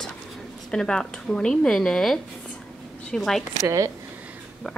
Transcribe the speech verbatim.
It's been about twenty minutes. She likes it. But